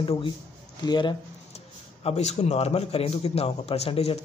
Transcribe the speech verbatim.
होगी, क्लियर है। अब इसको नॉर्मल करें तो कितना होगा, परसेंटेज